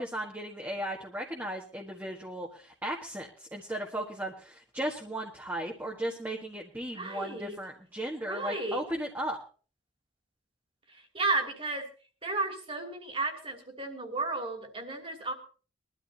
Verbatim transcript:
on getting the A I to recognize individual accents instead of focus on just one type or just making it be one Right. different gender. Like, Right. open it up. Yeah, because there are so many accents within the world, and then there's